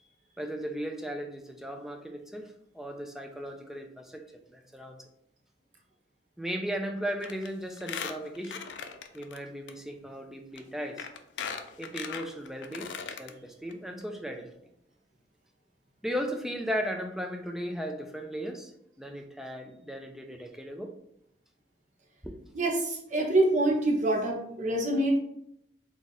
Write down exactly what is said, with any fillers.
Whether the real challenge is the job market itself or the psychological infrastructure that surrounds it. Maybe unemployment isn't just an economic issue. We might be missing how deeply it ties into emotional well being, self esteem, and social identity. Do you also feel that unemployment today has different layers than it had than it did a decade ago? Yes, every point you brought up resonate